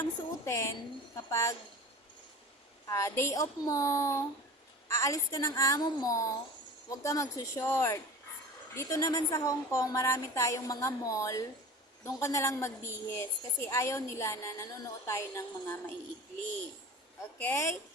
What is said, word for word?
ang suotin kapag uh, day off mo, aalis ka ng amo mo, huwag ka magsushort. Dito naman sa Hong Kong, marami tayong mga mall, doon ka na lang magbihis kasi ayaw nila na nanonood tayo ng mga maiikli. Okay?